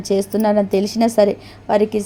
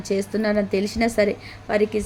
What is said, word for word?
చేస్తున్నారని తెలిసినా సరే వారికి